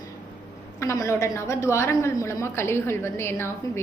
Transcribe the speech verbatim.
நம்மளோட நவத்வாரங்கள் மூலமாக கழிவுகள் வந்து என்ன ஆகும்